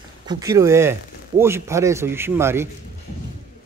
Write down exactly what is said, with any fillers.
구 킬로그램에 오십팔에서 육십 마리.